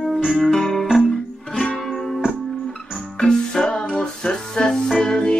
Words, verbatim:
可萨摩瑟萨斯尼